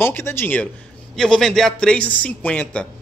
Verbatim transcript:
pão que dá dinheiro. E eu vou vender a três reais e cinquenta centavos.